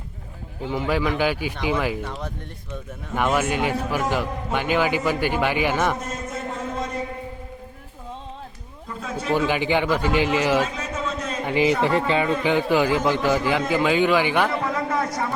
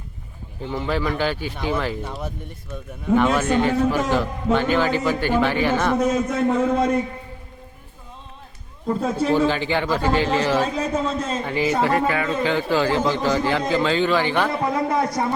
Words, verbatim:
मुंबई मंडळाची स्टीम आहे, नावाजलेली स्पर्धा ना, नावाजलेली स्पर्धक. बालेवाडी पण तशी भारी आहे ना. कोण गाडक्यावर बसलेले आणि कसे खेळाडू खेळतो हे बघतो. हे आमचे मयूरवाडी का